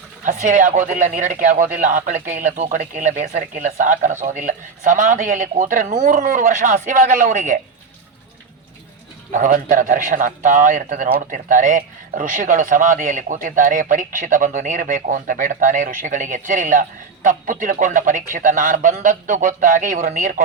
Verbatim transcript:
ಹಸಿವೆ ಆಗೋದಿಲ್ಲ, ನೀರಡಿಕೆ ಆಗೋದಿಲ್ಲ, ಆಕಳಿಕೆ ಇಲ್ಲ, ತೂಕಡಿಕೆ ಇಲ್ಲ, ಬೇಸರಿಕೆ ಇಲ್ಲ, ಸಾಕನಿಸೋದಿಲ್ಲ. ಸಮಾಧಿಯಲ್ಲಿ ಕೂತ್ರೆ ನೂರು ನೂರು ವರ್ಷ ಹಸಿವಾಗಲ್ಲ ಅವರಿಗೆ. ಭಗವಂತನ ದರ್ಶನ ಆಗ್ತಾ ಇರ್ತದೆ, ನೋಡ್ತಿರ್ತಾರೆ. ಋಷಿಗಳು ಸಮಾಧಿಯಲ್ಲಿ ಕೂತಿದ್ದಾರೆ. ಪರೀಕ್ಷಿತ ಬಂದು ನೀರು ಬೇಕು ಅಂತ ಬೇಡ್ತಾನೆ. ಋಷಿಗಳಿಗೆ ಎಚ್ಚರಿಲ್ಲ. ತಪ್ಪು ತಿಳ್ಕೊಂಡ ಪರೀಕ್ಷಿತ, ನಾನು ಬಂದದ್ದು ಗೊತ್ತಾಗಿ ಇವರು ನೀರು